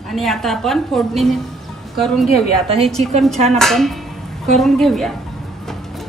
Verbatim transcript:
आणि आता आपण फोडणी करून घेऊया। आता हे चिकन छान आपण करून घेऊया।